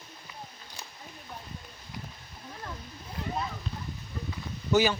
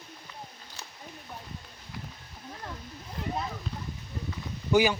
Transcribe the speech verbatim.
Uy, ang